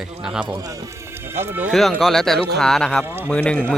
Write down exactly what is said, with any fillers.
นะครับผมเครื่องก็แล้วแต่ลูกค้านะครับมือหนึ่ง